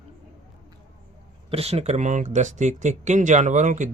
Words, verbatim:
प्रश्न क्रमांक दस देखते हैं, किन जानवरों के